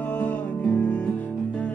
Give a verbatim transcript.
(no speech)